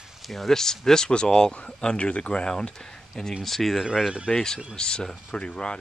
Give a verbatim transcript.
You know, this this was all under the ground, and you can see that right at the base it was uh, pretty rotted.